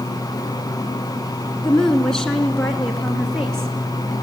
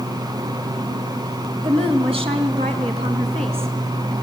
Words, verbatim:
The moon was shining brightly upon her face.